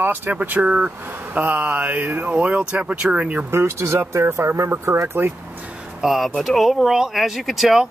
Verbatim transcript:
exhaust temperature, uh, oil temperature, and your boost is up there if I remember correctly. Uh, but overall, as you can tell,